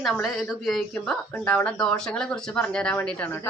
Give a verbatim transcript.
നമ്മൾ ഇത് ഉപയോഗിക്കുമ്പോൾ ഉണ്ടാവുന്ന ദോഷങ്ങളെ കുറിച്ച് പറഞ്ഞു തരാൻ വേണ്ടിയിട്ടാണ് കേട്ടോ.